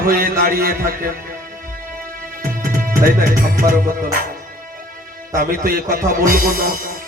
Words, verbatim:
হয়ে দাঁড়িয়ে থাকেন, তাই না? খাম্বার মতো। আমি তো এই কথা বলবো না,